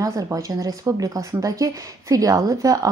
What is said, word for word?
Azərbaycan Respublikasındakı filialı və